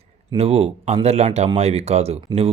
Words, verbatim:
నువ్వు అందరిలాంటి అమ్మాయివి కాదు. నువ్వు